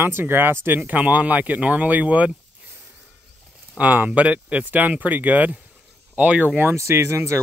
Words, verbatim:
Mountain grass didn't come on like it normally would, um, but it, it's done pretty good. All your warm seasons are